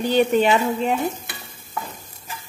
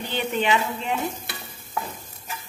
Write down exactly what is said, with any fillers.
ये तैयार हो गया है।